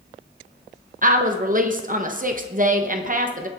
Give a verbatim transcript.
I was released on the sixth day and passed the